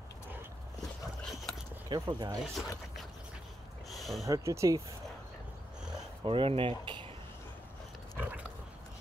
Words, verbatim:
Careful, guys. Don't hurt your teeth or your neck.